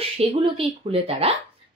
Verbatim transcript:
সেগুলোকেই খুলে তারা